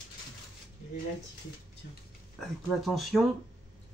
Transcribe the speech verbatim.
Elle est là, ticket. Tiens. Avec la tension.